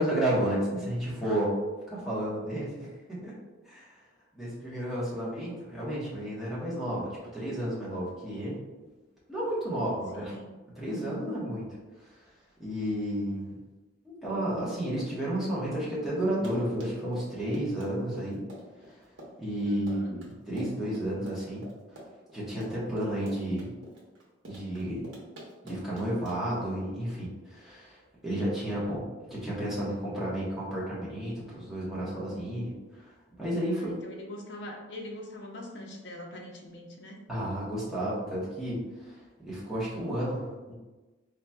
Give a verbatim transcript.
gravando, se a gente for ficar falando dele, desse primeiro relacionamento, realmente, a menina era mais nova, tipo, três anos mais nova que ele. Não muito nova, né? Sim. Três anos não é muito. E ela, assim, eles tiveram um relacionamento, acho que até duradouro, acho que foi uns três anos aí. E três, dois anos assim. Já tinha até plano aí de, de, de ficar noivado, e, enfim. Ele já tinha, bom, já tinha pensado em comprar meio que um apartamento para os dois morar sozinhos. Mas aí foi. Então ele gostava, ele gostava bastante dela, aparentemente, né? Ah, gostava, tanto que ele ficou acho que um ano.